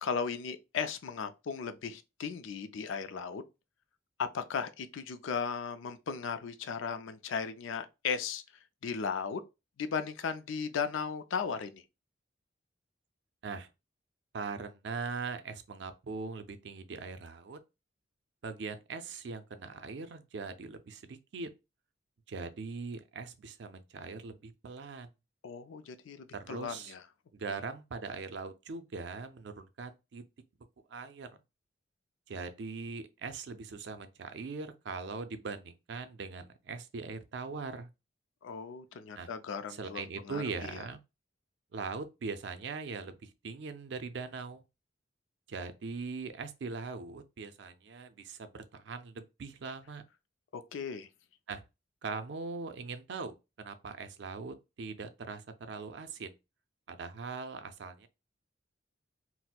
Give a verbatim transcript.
Kalau ini es mengapung lebih tinggi di air laut, apakah itu juga mempengaruhi cara mencairnya es di laut dibandingkan di danau tawar ini? Nah, karena es mengapung lebih tinggi di air laut, bagian es yang kena air jadi lebih sedikit. Jadi, es bisa mencair lebih pelan. Oh, jadi lebih pelan Terus, ya. Oke. garam pada air laut juga menurunkan titik beku air. Jadi, es lebih susah mencair kalau dibandingkan dengan es di air tawar. Oh, Nah, ternyata garam juga selain itu mempengaruhi ya. ya, laut biasanya ya lebih dingin dari danau. Jadi, es di laut biasanya bisa bertahan lebih lama. Oke. Nah, kamu ingin tahu kenapa es laut tidak terasa terlalu asin? Padahal asalnya